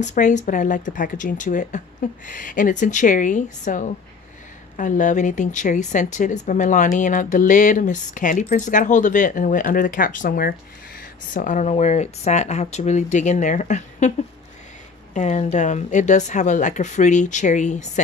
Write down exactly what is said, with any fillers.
sprays, but I like the packaging to it. And it's in cherry, so I love anything cherry scented. It's by Milani, and uh, the lid, Miss Candy Princess got a hold of it and it went under the couch somewhere, so I don't know where it's at. I have to really dig in there. And um, it does have a like a fruity cherry scent.